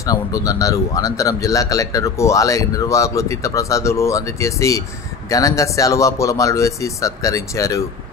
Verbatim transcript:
ఉంటుందన్నారు. అనంతరం జిల్లా కలెక్టర్కు ఆలయ నిర్వాహకులు తీర్థప్రసాదాలు అందజేసి ఘనంగా శాలువా పూలమాలలు వేసి సత్కరించారు.